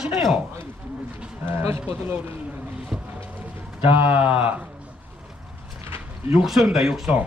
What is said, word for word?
하시네요. 네. 다시 뻗으려고 그러는데. 자, 육성입니다. 육성.